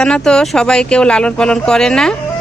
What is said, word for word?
না তো সবাই কেউ লালন পালন করে না।